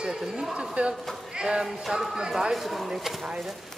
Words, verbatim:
zetten. Niet te veel um, zou ik naar buiten licht rijden.